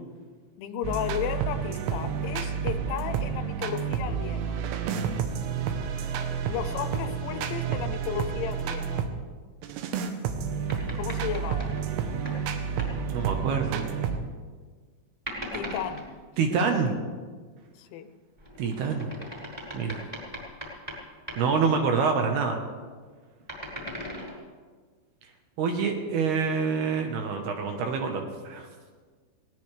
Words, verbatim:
Ninguno va a ir una pista. Es, está en la mitología griega. Los hombres fuertes de la mitología griega. ¿Cómo se llamaban? No me acuerdo. Titán. ¿Titán? Sí. Titán. Mira. No, no me acordaba para nada. Oye, eh... no, no, te voy a preguntar de Colón.